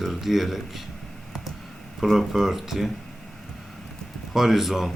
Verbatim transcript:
diyerek property horizontal